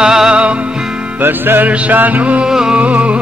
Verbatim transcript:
بسر شانو